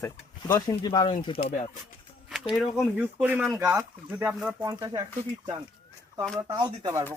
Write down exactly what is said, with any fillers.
দশ ইঞ্চি বারো ইঞ্চি টবে আছে। তো এরকম হিউজ পরিমাণ গাছ যদি আপনারা পঞ্চাশ একশো পিস চান তো আমরা তাও দিতে পারবো,